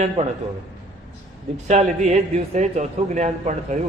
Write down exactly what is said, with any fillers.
જ્ઞાન પણ હતું. હવે દીક્ષા લીધી એ જ દિવસે ચોથું જ્ઞાન પણ થયું.